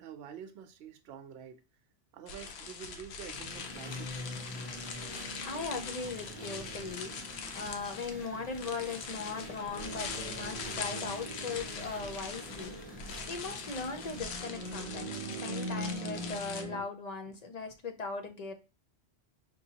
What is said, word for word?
The values must stay strong, right? Otherwise, we will lose the essence of life. I agree with you fully. Uh, when modern world is not wrong, but we must guide ourselves uh, wisely. We must learn to disconnect sometimes, spend time with the loved ones, rest without guilt,